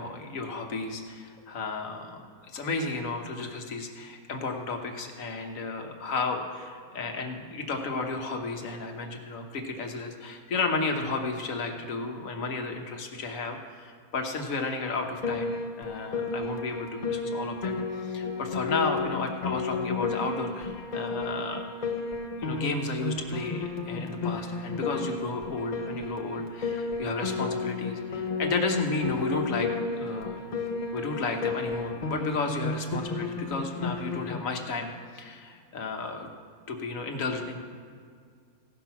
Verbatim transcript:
your hobbies. Uh, it's amazing, you know, to discuss these important topics and uh, how. And you talked about your hobbies, and I mentioned, you know, cricket as well as there are many other hobbies which I like to do and many other interests which I have. But since we are running out of time, uh, I won't be able to discuss all of them. But for now, you know, I, I was talking about the outdoor, uh, you know, games I used to play in the past. And because you grow old, when you grow old, you have responsibilities, and that doesn't mean, you know, we don't like uh, we don't like them anymore. But because you have responsibilities, because now you don't have much time uh, to be, you know, indulged in.